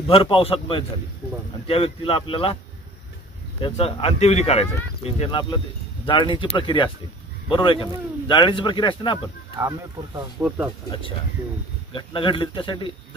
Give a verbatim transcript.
भर पावसात मयत झाली आणि त्या व्यक्तीला आपल्याला त्याचा अंत्यविधी करायचा आहे. त्यांना आपलं जाळण्याची प्रक्रिया असते, बरोबर आहे का नाही? जाळण्याची प्रक्रिया असते ना आपण आम्ही पुरता पुरता अच्छा घटना घडली त्यासाठी